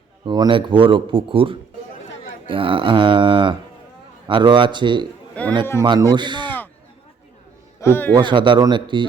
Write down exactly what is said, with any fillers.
অনেক বড় পুকুর, আরও আছে অনেক মানুষ। খুব অসাধারণ একটি